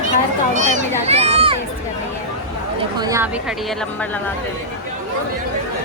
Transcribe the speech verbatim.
हर counter में जाके आम टेस्ट कर रही है। देखो यहाँ भी खड़ी है लंबर लगा के।